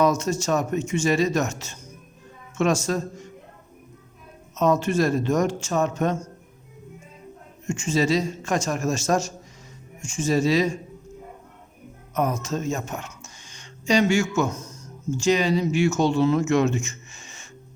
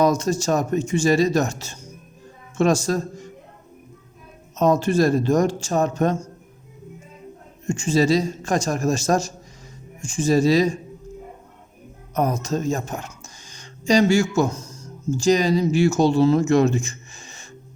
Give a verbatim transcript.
altı çarpı iki üzeri dört. Burası altı üzeri dört çarpı üç üzeri kaç arkadaşlar? üç üzeri altı yapar. En büyük bu. C'nin büyük olduğunu gördük.